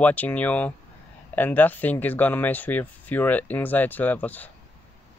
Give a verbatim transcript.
watching you, and that thing is gonna mess with your anxiety levels.